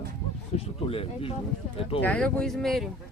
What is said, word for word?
Също то ли е? Виждам. Дай да го измерим.